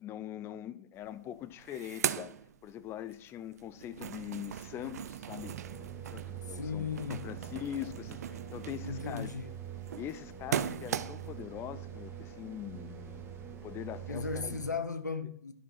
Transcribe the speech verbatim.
não, não, era um pouco diferente. Tá? Por exemplo, lá eles tinham um conceito de santos, sabe? São, São Francisco, assim. Então tem esses caras. E esses caras que eram tão poderosos, que assim, o poder da fé... Exorcizava os, bam...